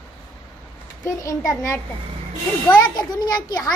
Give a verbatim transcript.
फिर इंटरनेट, फिर गोया के दुनिया की